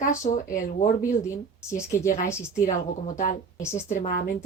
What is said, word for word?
caso el world building, si es que llega a existir algo como tal, es extremadamente